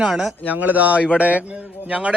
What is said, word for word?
ആണ് ഞങ്ങളിതാ ഇവിടെ ഞങ്ങളുടെ